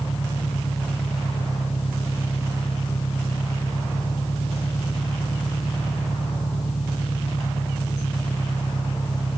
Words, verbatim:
(no speech)